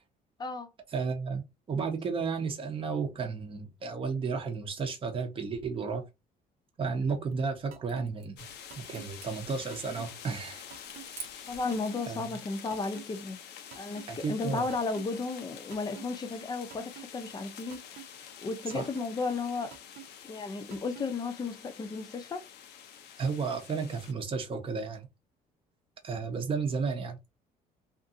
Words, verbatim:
اه. آه وبعد كده يعني سألنا، وكان والدي راح المستشفى ده بالليل وراح. فيعني الموقف ده فاكره يعني من يمكن تمنتاشر سنة. طبعا الموضوع صعب، كان صعب عليك جدا، انك انت أكيد متعود اه. على وجودهم وما لقيتهمش فجأة، واخواتك حتى مش عارفين، واتفاجئت صح. بموضوع ان هو، يعني قلت ان هو في المست... كان في المستشفى. هو فعلا كان في المستشفى وكده يعني. آه بس ده من زمان يعني.